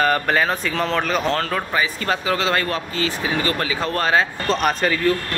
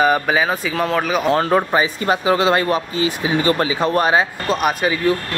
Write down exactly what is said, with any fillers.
Baleno sigma model का on road price की बात करोगे तो भाई वो आपकी स्क्रीन के ऊपर लिखा हुआ आ रहा है। तो आज का रिव्यू